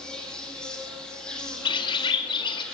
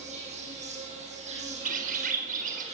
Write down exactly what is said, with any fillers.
(no speech)